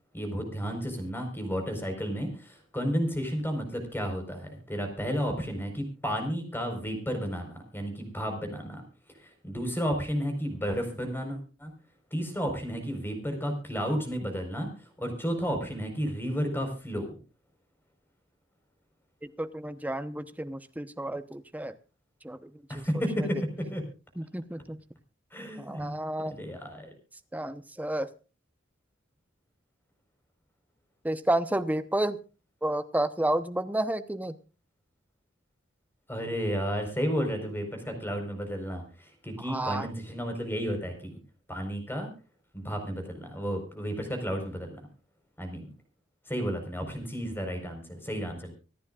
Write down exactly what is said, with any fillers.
ये बहुत ध्यान से सुनना कि वाटर साइकिल में कंडेंसेशन का मतलब क्या होता है। तेरा पहला ऑप्शन है कि पानी का वेपर बनाना यानी कि भाप बनाना। दूसरा ऑप्शन है कि बर्फ़ बनाना। तीसरा ऑप्शन है कि वेपर का क्लाउड्स में बदलना। और चौथा ऑप्शन है कि रिवर का फ्लो। ये तो तुम्हें जानबूझ के मुश्किल सवाल पूछा है। चलो मुझे सोचने दे। हाँ, अरे यार, इसका आंसर तो इसका आंसर वेपर का क्लाउड्स बनना है कि नहीं? अरे यार सही बोल रहे थे, वेपर्स का क्लाउड में बदलना। क्योंकि हाँ, कंडेंसेशन का मतलब यही होता है कि पानी का भाप में बदलना, वो वेपर्स का क्लाउड में बदलना। आई I मीन mean, सही बोला तूने, option C is the right answer, सही आंसर।